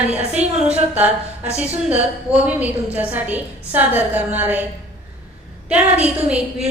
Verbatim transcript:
आणि असेही म्हणू शकतात अशी सुंदर ओवी मी तुमच्यासाठी सादर करणार आहे. त्याआधी तुम्ही